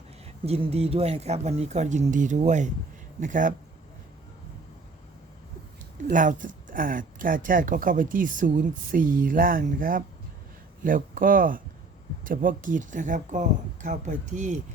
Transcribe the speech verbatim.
ยินดีด้วยนะครับวันนี้ก็ยินดีด้วยนะครับลาวกาชาติก็เข้าไปที่ศูนย์สี่ล่างนะครับแล้วก็เฉพาะกิจนะครับก็เข้าไปที่